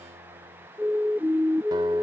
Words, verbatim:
(no speech)